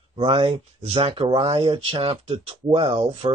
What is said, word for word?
right? Zechariah chapter twelve,